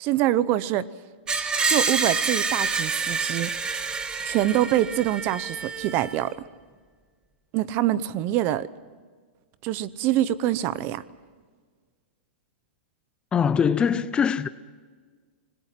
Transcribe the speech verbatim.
现在如果是做 Uber 这一大群司机全都被自动驾驶所替代掉了，那他们从业的就是几率就更小了呀。啊，对，这是这是